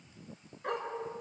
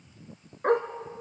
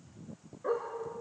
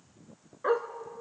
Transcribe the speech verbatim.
(no speech)